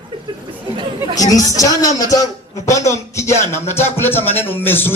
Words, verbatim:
Msichana mnataka upande wa kijana mnataka kuleta maneno mmezuia.